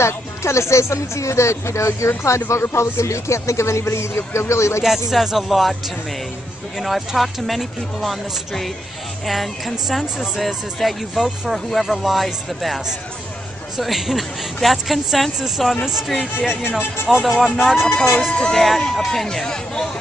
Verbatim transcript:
That kind of say something to you that, you know, you're inclined to vote Republican, but you can't think of anybody you, you really like that to see? That says a lot to me. You know, I've talked to many people on the street, and consensus is, is that you vote for whoever lies the best. So, you know, that's consensus on the street, you know, although I'm not opposed to that opinion.